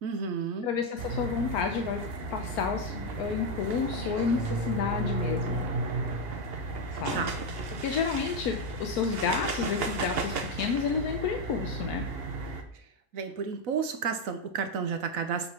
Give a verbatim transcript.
Pra Uhum. ver se essa sua vontade vai passar os hã, impulso ou necessidade mesmo. Sabe. Tá. Porque geralmente os seus gastos, esses gastos pequenos, eles vêm por impulso, né. Vem por impulso, o castão o cartão já tá cadas